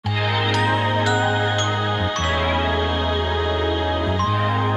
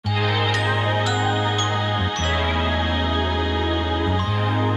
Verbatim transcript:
(no speech)